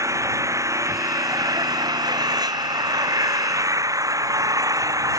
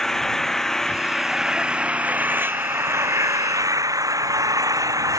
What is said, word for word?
(no speech)